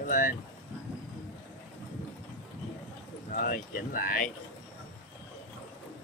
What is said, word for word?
lên. Rồi chỉnh lại.